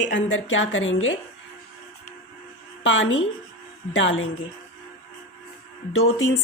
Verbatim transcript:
के अंदर क्या करेंगे, पानी डालेंगे। दो तीन